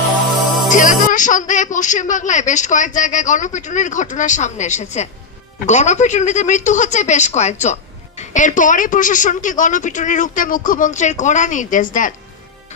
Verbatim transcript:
জেলাজুড়ে সন্দেহে পশ্চিমবাংলায় বেশ কয়েক জায়গায় গণপিটুনির ঘটনা সামনে এসেছে। গণপিটুনিতে মৃত্যু হচ্ছে বেশ কয়েকজন। এরপরই প্রশাসনকে গণপিটুনি রুখতে মুখ্যমন্ত্রীর কড়া নির্দেশ দেন।